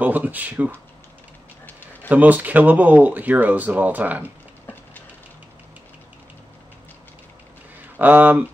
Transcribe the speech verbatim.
Bullet in the shoe. The most killable heroes of all time. Um,